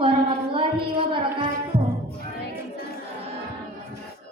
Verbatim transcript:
warahmatullahi wabarakatuh.